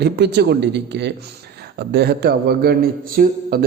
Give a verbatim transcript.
പഠിപ്പിച്ചു കൊണ്ടിരിക്കെ അദ്ദേഹത്തെ അവഗണിച്ച്